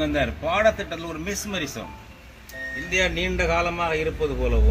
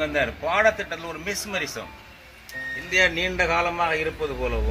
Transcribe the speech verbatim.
அந்த பாடத்திட்டத்தில் ஒரு மிஸ்மரிசம் இந்தியா நீண்ட காலமாக இருப்பது போலவும்